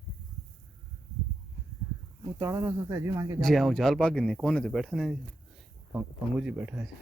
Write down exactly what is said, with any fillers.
उतारा जी मान के जी हाँ जाल पाग नहीं कौन है तो बैठा नहीं पंगू जी बैठा है।